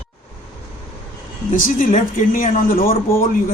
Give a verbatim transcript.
This is the left kidney, and on the lower pole you can